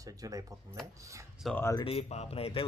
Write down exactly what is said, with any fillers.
Schedule అయిపోతుంది. So already పాపనైతే